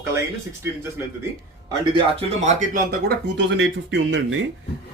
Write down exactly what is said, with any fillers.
ఒక line sixteen inches length ఇది. And ఇది యాక్చువల్ గా మార్కెట్ లో అంతా కూడా టూ థౌసండ్ ఎయిట్ ఫిఫ్టీ ఉందండి.